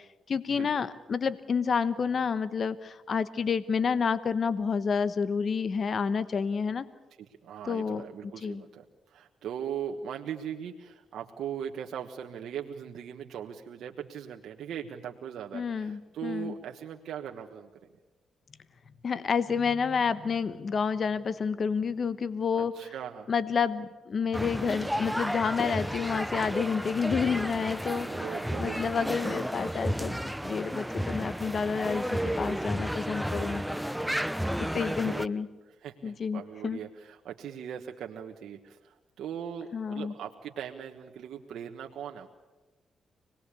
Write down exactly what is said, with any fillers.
क्योंकि ना मतलब इंसान को ना मतलब आज की डेट में ना, ना करना बहुत ज़्यादा ज़रूरी है, आना चाहिए, है ना? ठीक है। हाँ, ये तो है, तो बिल्कुल सही जी। बात है। तो मान लीजिए कि आपको एक ऐसा अवसर मिल गया आपकी ज़िंदगी में चौबीस की बजाय पच्चीस घंटे हैं, ठीक है? एक घंटा आपके पास ज़्यादा है। हुँ, तो हुँ। ऐसे में आप क्या करना पसंद करेंगे? ऐसे में ना मैं अपने गाँव जाना पसंद करूँगी क्योंकि वो अच्छा, हाँ, हाँ। मतलब मेरे घर मतलब जहाँ मैं रहती हूँ वहाँ से आधे घंटे की दूरी में है, तो मतलब अगर मेरे पास ऐसा डेट बचे तो मैं अपनी दादा-दादी जी के पास जाना पसंद करूँगी। एक घंटे में। जी। काफ़ी बढ़िया, अच्छी चीज़ है, ऐसा करना भी चाहिए। तो मतलब हाँ। आपके टाइम मैनेजमेंट के लिए कोई प्रेरणा कौन है?